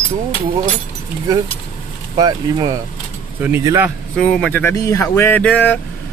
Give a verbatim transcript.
Satu, dua, tiga, empat, lima. So ni je lah. So macam tadi hardware dia